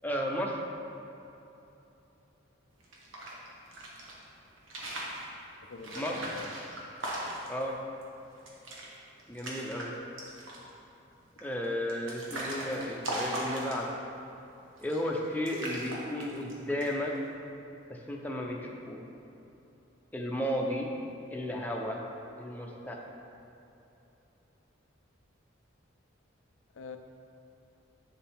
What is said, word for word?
Euh, moi, ما اه جميل أوي. بسم الله اللي بعد ايه هو الشيء اللي بيكون قدامك بس انت ما بتشوفوش؟ الماضي، الهوى، المستقبل.